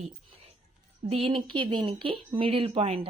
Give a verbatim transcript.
దీనికి దీనికి middle point